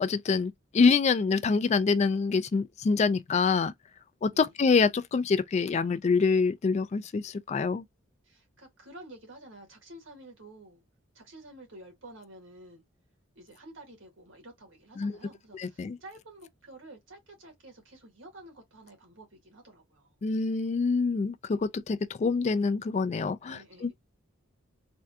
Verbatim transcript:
어쨌든 일이 년을 단기는 안 되는 게 진 진짜니까 어떻게 해야 쪼끔씩 이렇게 양을 늘릴 늘려갈 수 있을까요? 그러니까 그런 얘기도 하잖아요. 작심삼일도 작심삼일도 열 번 하면은 이제 한 달이 되고 막 이렇다고 얘기를 음 하잖아요. 그래서 네네. 짧은 목표를 짧게 짧게 해서 계속 이어가는 것도 하나의 방법이긴 하더라고요. 음 그것도 되게 도움되는 그거네요. 진 예예.